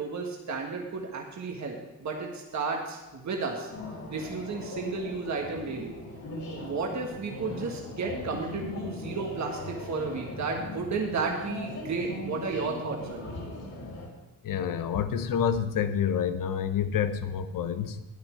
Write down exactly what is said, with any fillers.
global standard could actually help, but it starts with us refusing single-use item daily. What if we could just get committed to zero plastic for a week? That wouldn't that be great? What are your thoughts on it? Yeah, yeah, what you said was exactly right. Now I need to add some more points.